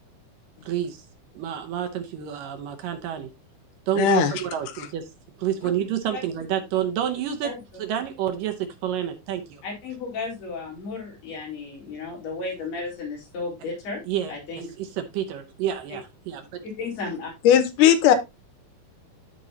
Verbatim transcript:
Please, ma ma tamshi uh, ma kantani. Don't go Ah, somewhere else. You just please, when you do something like that, don't don't use it, Sudani, or just explain it. Thank you. I think Ugazu are more, yani, you know, the way the medicine is so bitter. Yeah, I think it's, it's a bitter. Yeah, yeah, yeah. But he thinks I'm. Uh, it's Peter.